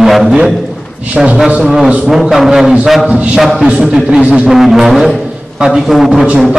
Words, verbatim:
miliarde și aș vrea să vă spun că am realizat șapte sute treizeci de milioane, adică un procentaj